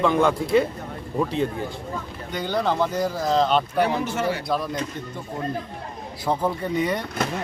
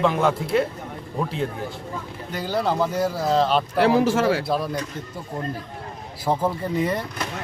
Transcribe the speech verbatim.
বাংলা থেকে হটিয়ে দিয়েছে। দেখলেন আমাদের আটটা যারা নেতৃত্ব কর্মী সকলকে নিয়ে